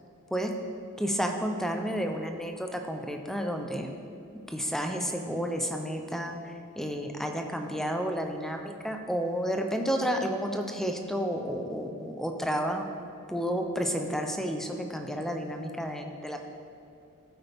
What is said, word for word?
¿Puedes quizás contarme de una anécdota concreta donde quizás ese gol, esa meta, eh, haya cambiado la dinámica o de repente otra, algún otro gesto o, o- o traba pudo presentarse e hizo que cambiara la dinámica de, de la...